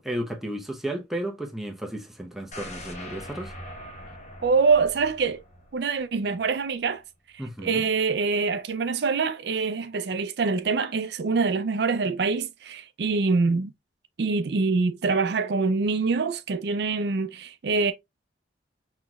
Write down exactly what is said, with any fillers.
educativo y social, pero pues mi énfasis es en trastornos del neurodesarrollo. O, ¿sabes qué? Una de mis mejores amigas Ujú. eh, eh, aquí en Venezuela es especialista en el tema, es una de las mejores del país y, y- y trabaja con niños que tienen eh,